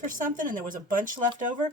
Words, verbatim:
or something and there was a bunch left over,